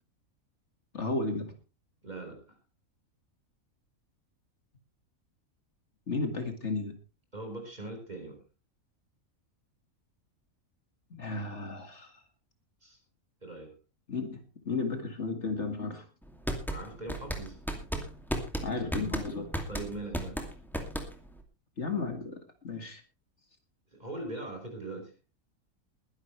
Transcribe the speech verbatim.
آه، هو دي بجد. لا لا. مين الباك التاني ده؟ هو الباك الشمال التاني بقى. آه. ايه رايك؟ مين مين الباك الشمال التاني ده؟ مش عارفه. عارف كريم حافظ؟ عارف مين هو بالظبط. طيب مالك بقى. يا عم ماشي. هو اللي بيلعب على فكره دلوقتي.